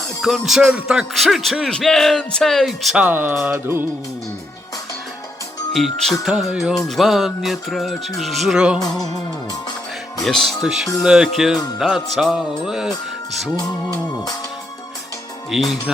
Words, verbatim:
koncerta krzyczysz więcej czadu. I czytając ładnie tracisz wzrok. Jesteś lekiem na całe zło. I